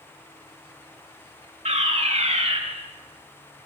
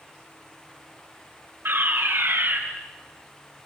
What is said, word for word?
(no speech)